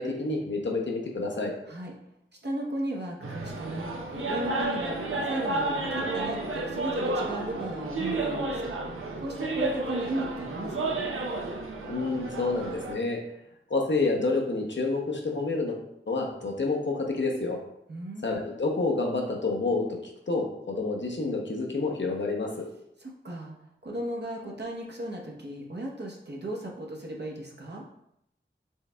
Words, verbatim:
に認めてみてください。はい。下の子には工夫したり、上の子には最後までやりたいってそれぞれ違う部分を言うようなんです。こうした声かけの意味ってありますか？うーん、そうなんですね。個性や努力に注目して褒めるのはとても効果的ですよ。うーん。さらに、どこを頑張ったと思うと聞くと、子供自身の気づきも広がります。そっか。子供が答えにくそうな時、親としてどうサポートすればいいですか？